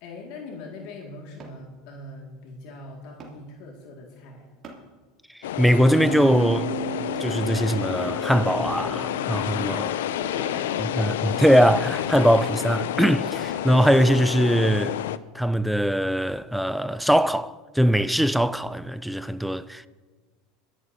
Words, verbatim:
哎，那你们那边有没有什么嗯比较当地特色的菜？美国这边就就是这些什么汉堡啊，然后什么，嗯，对啊，汉堡、披萨，然后还有一些就是他们的呃烧烤，就美式烧烤有没有？就是很多